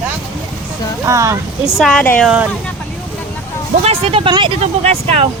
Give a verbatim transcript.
Ah, isa dayon. Bukas dito, pangay dito bukas ka.